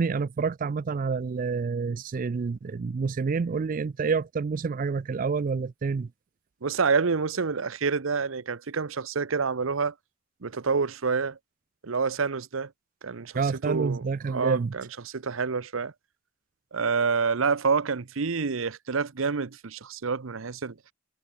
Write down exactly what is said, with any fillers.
انا اتفرجت عامه على ال- الس- الموسمين. قول لي انت ايه اكتر موسم عجبك، الاول ولا التاني؟ بص، عجبني الموسم الأخير ده. يعني كان في كام شخصية كده عملوها بتطور شوية. اللي هو سانوس ده كان اه، شخصيته ثانوس ده كان اه جامد. كان شخصيته حلوة شوية. آه لا، فهو كان في اختلاف جامد في الشخصيات من حيث ال-